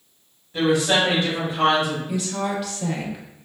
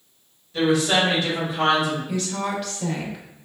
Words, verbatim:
There were so many different kinds of His heart sank.